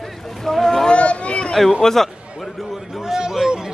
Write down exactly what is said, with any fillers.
Hey, what's up? What it do, what it do, it's your boy E D